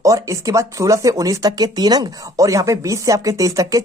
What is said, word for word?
और इसके बाद सोलह से उन्नीस तक के तीन अंक और यहाँ पे बीस से आपके तेईस तक के